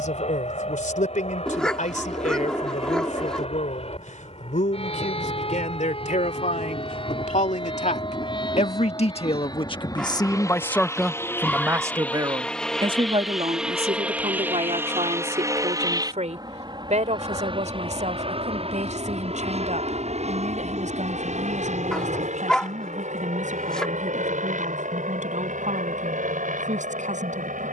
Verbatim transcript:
of Earth were slipping into the icy air from the roof of the world. The moon cubes began their terrifying, appalling attack, every detail of which could be seen by Sarka from the Master Barrel. As we rode along and settled upon the way I try and set poor Jim free, bad off as I was myself, I couldn't bear to see him chained up. I knew that he was going for years and years to a place more wicked and miserable than he'd ever heard of, and haunted old Hollow again, first cousin to the pit.